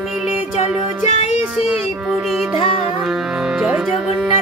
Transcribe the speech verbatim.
মিলে চলো যাই শ্রীপুরী ধাম। জয় জগন্নাথ।